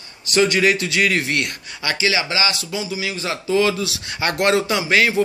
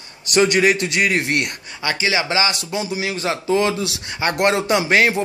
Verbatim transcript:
Seu direito de ir e vir. Aquele abraço, bom domingos a todos. Agora eu também vou